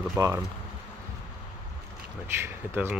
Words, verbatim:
the bottom, which it doesn't